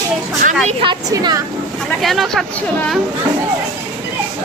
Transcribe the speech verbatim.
আমি খাচ্ছি না। কেন খাচ্ছ না?